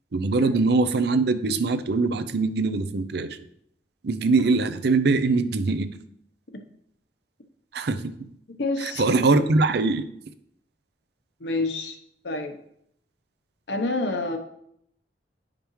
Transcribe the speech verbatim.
بمجرد ان هو فان عندك بيسمعك تقول له ابعت لي مية جنيه فودافون كاش. مية جنيه ايه اللي هتعمل بيها ايه مية جنيه؟ ماشي. فالحوار كله حقيقي. ماشي طيب. انا